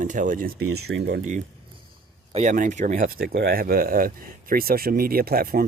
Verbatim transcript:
intelligence being streamed onto you. Oh yeah, my name's Jeremy Huff Stickler. I have a, a three social media platforms.